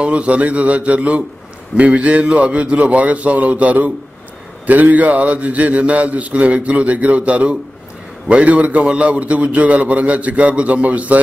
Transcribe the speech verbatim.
సన్నిహిత సహచరులు మీ విజయంలో అభివృద్ధిలో భాగస్వాములు అవుతారు. తెలివిగా ఆలోచించి నిర్ణయాలు తీసుకునే వ్యక్తులు దగ్గరవుతారు. వైద్య వర్గం వల్ల వృత్తి ఉద్యోగాల పరంగా చికాకులు సంభవిస్తాయి.